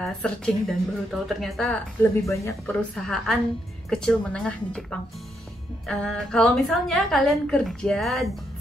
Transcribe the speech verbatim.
searching dan baru tahu ternyata lebih banyak perusahaan kecil menengah di Jepang. Uh, kalau misalnya kalian kerja